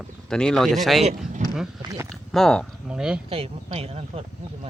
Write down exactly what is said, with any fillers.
ตอนนี้เราจะใช้หม้อมองเลยใช่ไม่อันนั้นโทษ